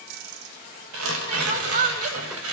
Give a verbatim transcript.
(no speech)